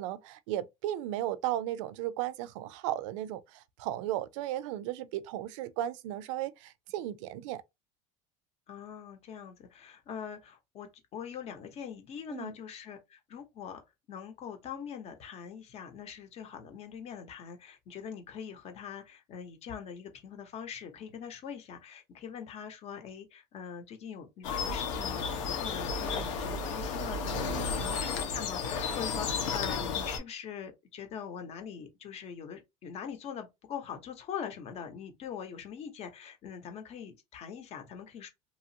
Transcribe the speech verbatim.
能也并没有到那种就是关系很好的那种朋友，就也可能就是比同事关系能稍微近一点点。啊，这样子。呃，我觉我有两个建议。第一个呢，就是如果能够当面地谈一下，那是最好的面对面地谈。你觉得你可以和他，呃，以这样的一个平和的方式，可以跟他说一下。你可以问他说：“诶，呃，最近有有什么事情然后呢，会让你觉得不开心呢？咱们可以好好说一下吗？”或者说：“呃，你是不是觉得我哪里就是有的有哪里做得不够好，做错了什么的，你对我有什么意见？嗯，咱们可以谈一下，咱们可以说”